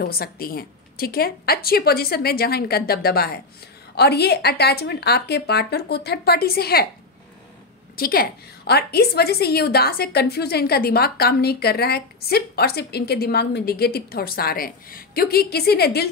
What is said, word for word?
हो सकती हैं, ठीक है, अच्छी पोजीशन में जहां इनका दबदबा है। और ये अटैचमेंट आपके पार्टनर को थर्ड पार्टी से है, ठीक है, और इस वजह से ये उदास है, कंफ्यूज है, इनका दिमाग काम नहीं कर रहा है, सिर्फ और सिर्फ इनके दिमाग में निगेटिव थॉट्स आ रहे हैं, क्योंकि किसी ने दिल